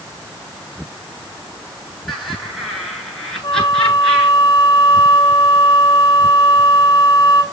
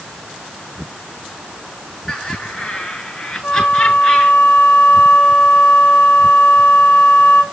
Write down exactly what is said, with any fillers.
(no speech)